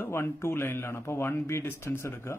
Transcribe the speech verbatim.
one two ലൈനിലാണ്. അപ്പോൾ one b distance എടുക്കുക.